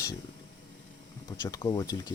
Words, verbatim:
початково тільки